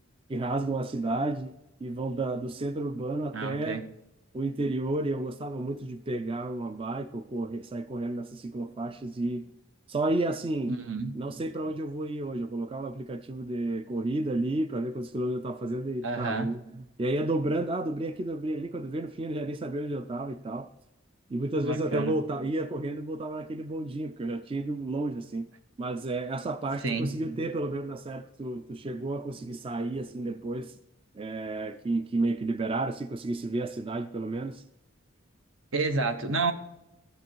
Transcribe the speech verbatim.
que rasgam a cidade e vão da, do centro urbano Ah, ok. até o interior. E eu gostava muito de pegar uma bike ou correr, sair correndo nessas ciclofaixas e só ir assim. Uhum. Não sei para onde eu vou ir hoje. Eu colocava o aplicativo de corrida ali para ver quantos quilômetros eu estava fazendo e tava, né? Aham. E aí ia dobrando, ah, dobrei aqui, dobrei ali. Quando veio no fim, eu já nem sabia onde eu estava e tal. E muitas vezes até Bacana. voltar, ia correndo e voltava naquele bondinho, porque eu já tinha ido longe, assim. Mas é, essa parte tu conseguiu Sim. ter, pelo menos nessa época, tu, tu chegou a conseguir sair, assim, depois, é, que, que meio que liberaram, assim, conseguisse ver a cidade, pelo menos. Exato. Não.